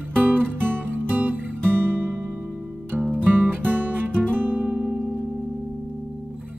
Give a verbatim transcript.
(no speech)